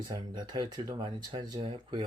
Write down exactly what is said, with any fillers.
이상입니다. 타이틀도 많이 차지했고요.